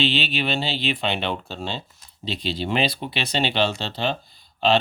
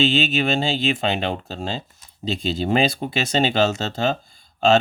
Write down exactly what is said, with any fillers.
ये गिवन है, ये फाइंड आउट करना है। देखिए जी, मैं इसको कैसे निकालता था, आर